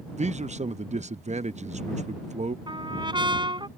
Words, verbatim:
These are some of the disadvantages which would flow